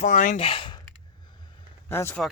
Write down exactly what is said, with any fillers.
find. That's fucking